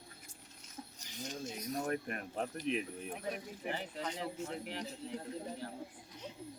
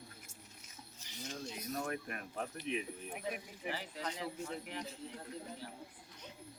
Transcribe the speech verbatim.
એનો હોય તો પાતું જઈએ